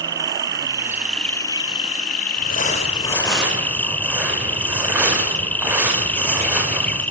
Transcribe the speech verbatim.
(no speech)